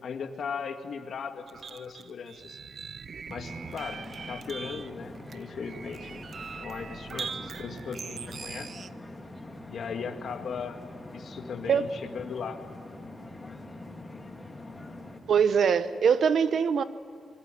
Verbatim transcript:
ainda está equilibrado a questão das seguranças. Mas, claro, está piorando, né? Infelizmente, não há investimentos, as coisas todas que a gente já conhece. E aí acaba isso também eu... chegando lá. Pois é, eu também tenho uma